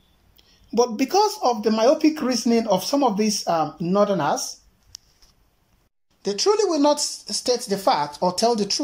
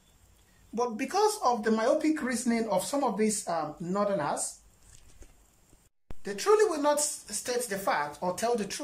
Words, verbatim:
But because of the myopic reasoning of some of these um, northerners, they truly will not state the fact or tell the truth.